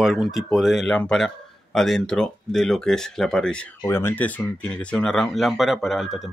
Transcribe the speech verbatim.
algún tipo de lámpara adentro de lo que es la parrilla. Obviamente es un, tiene que ser una lámpara para alta temperatura.